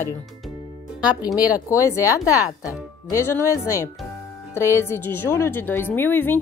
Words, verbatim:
A primeira coisa é a data. Veja no exemplo, treze de julho de dois mil e vinte e um.